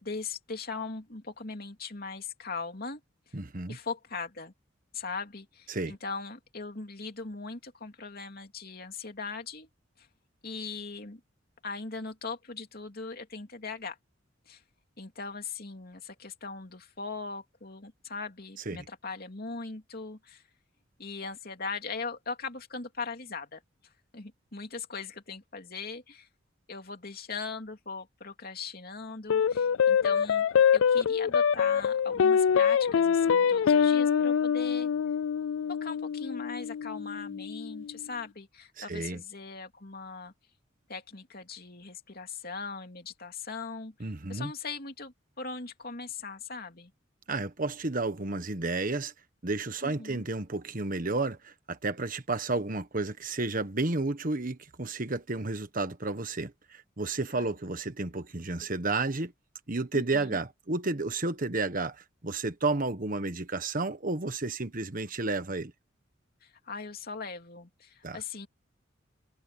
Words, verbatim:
des deixar um um pouco a minha mente mais calma e Uhum. focada, sabe. Sei. Então eu lido muito com problema de ansiedade e ainda no topo de tudo eu tenho TDAH. Então, assim, essa questão do foco, sabe, me Sei. atrapalha muito, e ansiedade aí eu eu acabo ficando paralisada. Muitas coisas que eu tenho que fazer, eu vou deixando, vou procrastinando, então eu queria adotar algumas práticas, assim, todos os dias pra eu poder focar um pouquinho mais, acalmar a mente, sabe. Talvez Sei. fazer alguma técnica de respiração e meditação, eu só Uhum. não sei muito por onde começar, sabe. Ah, eu posso te dar algumas ideias, deixa eu só Uhum. entender um pouquinho melhor, até pra te passar alguma coisa que seja bem útil e que consiga ter um resultado pra você. Você falou que você tem um pouquinho de ansiedade e o Uhum. TDAH. O TD o seu TDAH, você toma alguma medicação ou você simplesmente leva ele? Ah, eu só levo. Tá. Assim